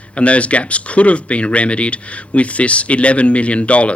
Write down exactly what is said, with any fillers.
and those gaps could have been remedied with this eleven million dollars